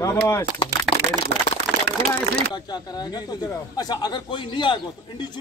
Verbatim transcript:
शाबाश, very good. अच्छा, अगर कोई नहीं आएगा तो इंडिविजुअल